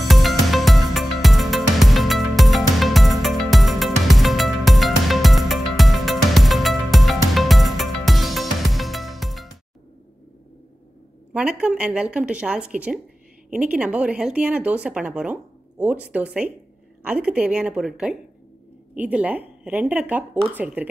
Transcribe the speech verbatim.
வணக்கம் and welcome to Shal's Kitchen. இன்னைக்கு நம்ம ஒரு ஹெல்த்தியான தோசை பண்ண போறோம். ஓட்ஸ் தோசை. அதுக்கு தேவையான பொருட்கள். இதுல ரெண்டரை கப் ஓட்ஸ் எடுத்துருக்கேன்.